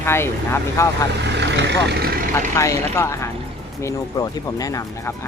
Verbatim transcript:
ไทยนะครับมีข้าวผัดมีพวกผัดไทยแล้วก็อาหารเมนูโปรดที่ผมแนะนำนะครับ